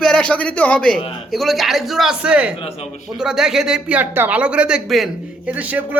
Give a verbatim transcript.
Pair একসাথে নিতে হবে। এগুলো কি আরেক জোড়া আছে বন্ধুরা? দেখে দেই পেয়ারটা ভালো করে দেখবেন। এই যে শেপগুলো